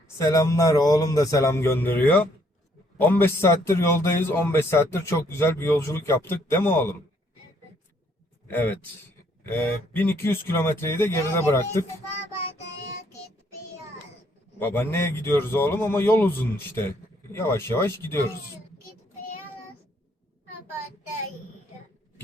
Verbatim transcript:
Selamlar, oğlum da selam gönderiyor. on beş saattir yoldayız. on beş saattir çok güzel bir yolculuk yaptık değil mi oğlum? Evet. Ee, bin iki yüz kilometreyi de geride bıraktık. Babaanneye gidiyoruz oğlum ama yol uzun işte. Yavaş yavaş gidiyoruz.